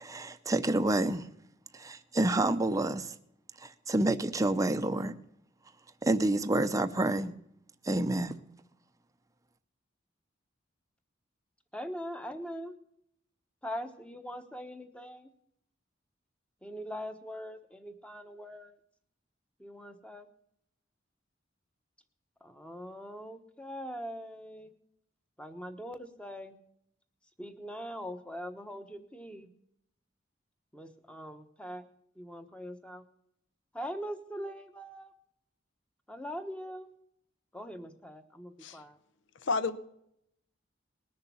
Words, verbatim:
Take it away and humble us to make it your way, Lord. In these words I pray. Amen. Amen. Amen. Pastor, you want to say anything? Any last words? Any final words you want to say? Okay. Like my daughter say, speak now or forever hold your peace. Miss um Pat, you want to pray us out? Hey, Miss Saliba. I love you. Go ahead, Miss Pat. I'm going to be quiet. Father,